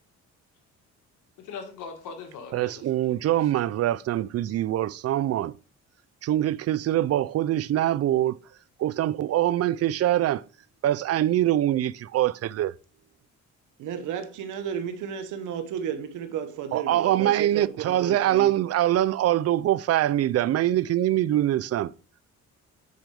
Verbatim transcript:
میتونی از گادفادر فقط. پس اونجا من رفتم تو دیوار سامان، چون که کسی رو با خودش نبرد. گفتم خب آقا من که شهرم، پس امیر اون یکی قاتله. نه ربطی نداره، میتونه اصلا ناتو بیاد، میتونه گادفادر بیاد. آقا من اینه تازه الان الان آلدو گفت فهمیدم، من اینه که نمیدونستم.